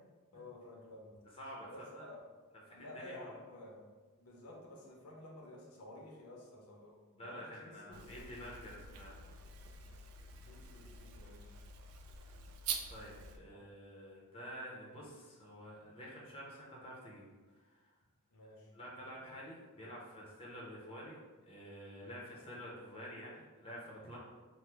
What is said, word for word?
اه فرانك لامبرت. صعبة تصدق، ده في لا النهائي برضه. ايوه بالظبط، بس فرانك لامبرت يا اسطى صواريخ يا اسطى صواريخ. لا لا، كان بيدي مركز. طيب آه، ده بص هو رخم شوية بس انت هتعرف تجيبه. ماشي. اللاعب ده لاعب حالي بيلعب في ستيلا ديفواري، آه، لعب في ستيلا ديفواري يعني، لعب في اتلانتا.